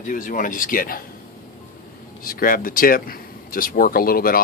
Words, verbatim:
do is you want to just get, just grab the tip, just work a little bit off.